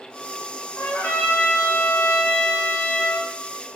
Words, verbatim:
(no speech)